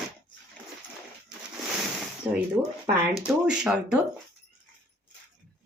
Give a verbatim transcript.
so ಇದು pant shirt